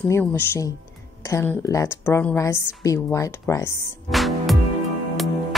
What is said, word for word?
Meal machine can let brown rice be white rice.